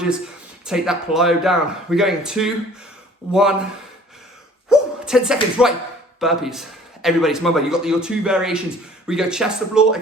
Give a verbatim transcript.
Just take that plyo down. We're going two, one, whoo, ten seconds, right, burpees. Everybody's mobile. You've got your two variations. We go chest to floor.